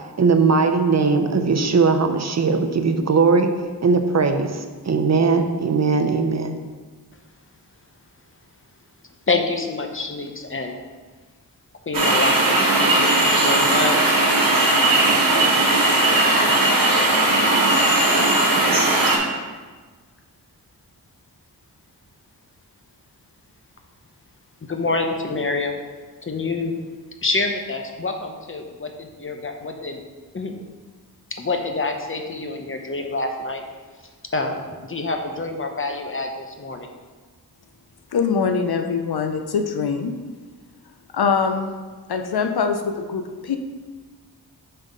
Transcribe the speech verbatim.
In the mighty name of Yeshua HaMashiach, we give you the glory and the praise. Amen, amen, amen. Thank you so much, Shanice and Queen. Good morning to Miriam. Can you share with us? Welcome to what did your God, what did what did God say to you in your dream last night? Um, do you have a dream or value add this morning? Good morning, everyone. It's a dream. Um, I dreamt I was with a group of people.